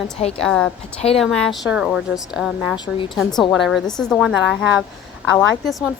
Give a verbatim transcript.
Take a potato masher or just a masher utensil, whatever. This is the one that I have. I like this one